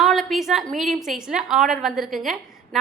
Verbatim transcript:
நாலு பீஸா மீடியம் சைஸில் ஆர்டர் வந்திருக்குங்க.